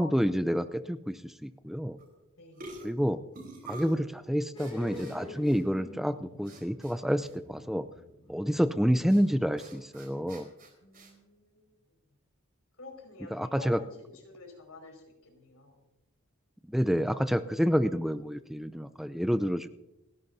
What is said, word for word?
도 이제 내가 꿰뚫고 있을 수 있고요. 네. 그리고 가계부를 자세히 쓰다 보면 이제 나중에 이거를 쫙 놓고 데이터가 쌓였을 때 봐서 어디서 돈이 새는지를 알 수 있어요. 그렇겠네요. 그러니까 아까 제가 내가 지출을 잡아낼 수 있겠네요. 네네. 아까 제가 그 생각이 든 거예요. 뭐 이렇게 예를 들면 아까 예로 들어 주